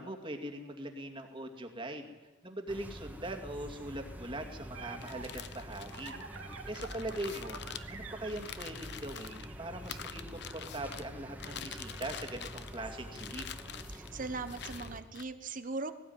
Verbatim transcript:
mo pwede ring maglagay ng audio guide na madaling sundan o sulat-ulat sa mga mahalagang bahagi. Eh sa palagay mo, ano pa kayang pwedeng gawin para mas maging komportable ang lahat ng bisita sa ganitong klaseng silid? Salamat sa mga tips. Siguro